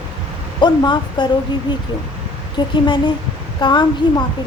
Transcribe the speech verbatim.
और माफ़ करोगी भी क्यों, क्योंकि मैंने काम ही माफ़ी